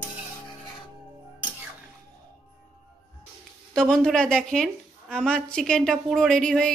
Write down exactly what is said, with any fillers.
তো বন্ধুরা দেখেন আমার চিকেনটা পুরো রেডি হয়ে